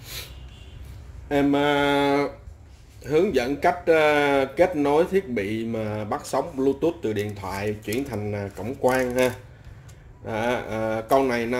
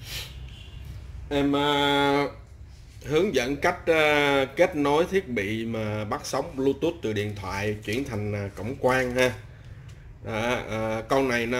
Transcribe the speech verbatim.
Em uh, hướng dẫn cách uh, kết nối thiết bị mà bắt sóng Bluetooth từ điện thoại chuyển thành uh, cổng quang ha. À, uh, con này nó